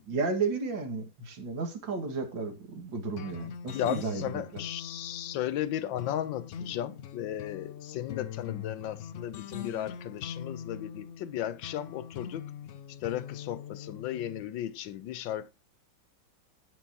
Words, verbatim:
Yerle bir yani. Şimdi nasıl kaldıracaklar bu, bu durumu yani? Nasıl Ya izah sana edecekler? şöyle bir anı anlatacağım ve senin de tanıdığın aslında bizim bir arkadaşımızla birlikte bir akşam oturduk. İşte rakı sofrasında yenildi, içildi, şarkı